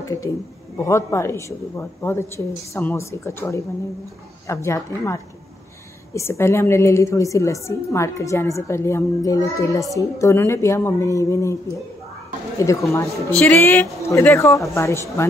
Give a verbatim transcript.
Marketing बहुत बारिश होगी, बहुत बहुत अच्छे समोसे कचौड़ी बने हुए। अब जाते हैं मार्केट। इससे पहले हमने ले ली थोड़ी सी लस्सी, मार्केट जाने से पहले हम ले लेते लस्सी। दोनों ने पिया, मम्मी ने ये भी नहीं पिया। ये देखो मार्केट, श्री ये देखो अब बारिश बंद